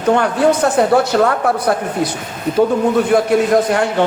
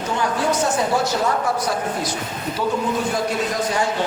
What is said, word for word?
Então havia um sacerdote lá para o sacrifício, e todo mundo viu aquele véu se rasgando.